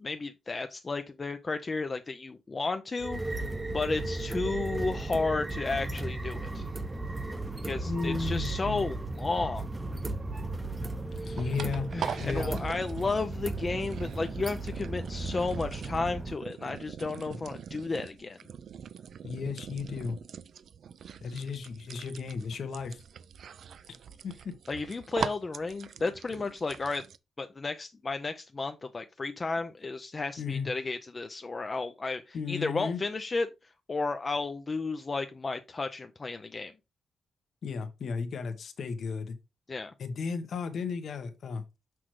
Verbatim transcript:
maybe that's like the criteria, like that you want to, but it's too hard to actually do it because it's just so long. Yeah. And yeah. I love the game, but like you have to commit so much time to it, and I just don't know if I want to do that again. Yes, you do. It's just it's your game. It's your life. Like if you play Elden Ring, that's pretty much like, all right, but the next my next month of like free time is has to be mm-hmm. dedicated to this, or I'll I mm-hmm. either won't finish it or I'll lose like my touch in playing the game. Yeah, yeah, you gotta stay good. Yeah, and then oh, then you gotta uh,